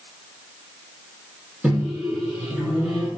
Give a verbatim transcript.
(no speech)